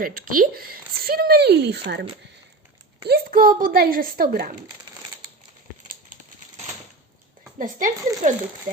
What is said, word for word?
z firmy Lily Farm. Jest go bodajże sto gram. Następnym produktem